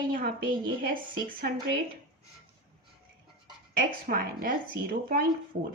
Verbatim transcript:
यहाँ पे ये है six hundred x minus zero point four